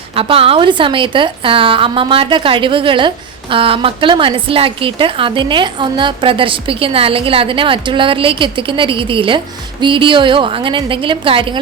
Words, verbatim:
അപ്പോൾ ആ ഒരു സമയത്ത് അമ്മമാരുടെ കഴിവുകൾ മക്കൾ മനസ്സിലാക്കിയിട്ട് അതിനെ ഒന്ന് പ്രദർശിപ്പിക്കുന്ന അല്ലെങ്കിൽ അതിനെ മറ്റുള്ളവരിലേക്ക് എത്തിക്കുന്ന രീതിയിൽ വീഡിയോയോ അങ്ങനെ എന്തെങ്കിലും കാര്യങ്ങൾ